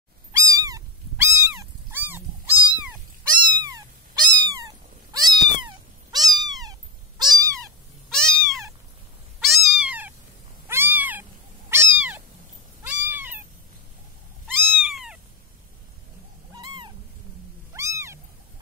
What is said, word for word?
(no speech)